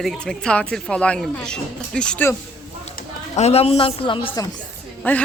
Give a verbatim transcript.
gitmek, tatil falan gibi düşün. Düştüm. Ay ben bundan kullanmıştım.